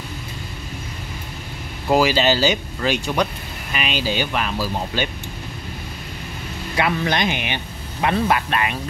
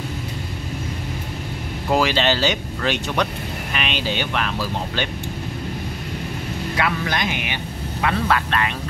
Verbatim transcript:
Cùi đề clip Retrobic hai đĩa và mười một clip. Căm lá hẹ, bánh bạc đạn